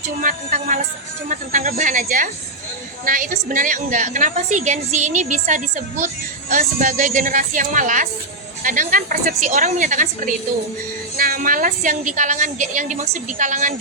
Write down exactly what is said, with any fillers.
cuma tentang malas, cuma tentang rebahan aja. Nah, itu sebenarnya enggak. Kenapa sih Gen Z ini bisa disebut uh, sebagai generasi yang malas? Kadang kan persepsi orang menyatakan seperti itu. Nah, malas yang di kalangan yang dimaksud di kalangan